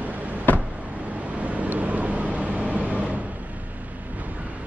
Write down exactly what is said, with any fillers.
(no speech)